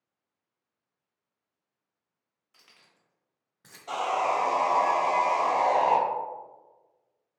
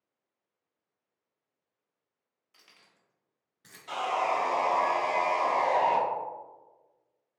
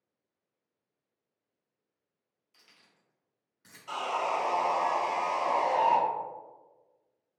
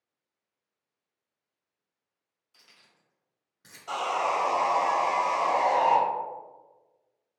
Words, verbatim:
(no speech)